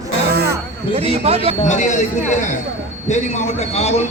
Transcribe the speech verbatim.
மரியாதைக்குரிய தேனி மாவட்ட காவல்